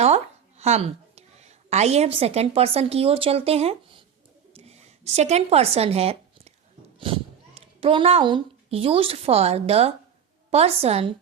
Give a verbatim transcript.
और हम। आइए हम सेकंड पर्सन की ओर चलते हैं। सेकंड पर्सन है pronoun used for the person